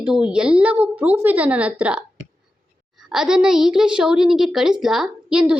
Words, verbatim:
ಇದು ಎಲ್ಲವೂ ಪ್ರೂಫ್ ಇದೆ ನನ್ನ ಹತ್ರ. ಅದನ್ನು ಈಗಲೇ ಶೌರ್ಯನಿಗೆ ಕಳಿಸ್ಲಾ ಎಂದು